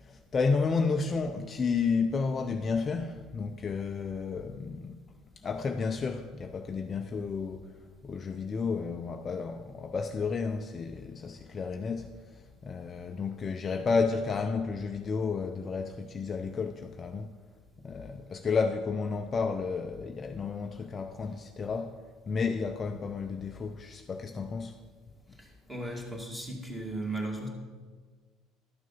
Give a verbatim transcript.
Tu as énormément de notions qui peuvent avoir des bienfaits. Donc, euh, après, bien sûr, il n'y a pas que des bienfaits aux, aux jeux vidéo. On va pas, on va pas se leurrer, hein, ça c'est clair et net. Euh, donc, euh, j'irai pas dire carrément que le jeu vidéo euh, devrait être utilisé à l'école, tu vois, carrément. Euh, parce que là, vu comment on en parle, il euh, y a énormément de trucs à apprendre, et cetera. Mais il y a quand même pas mal de défauts. Je sais pas, qu'est-ce que tu en penses? Ouais, je pense aussi que malheureusement,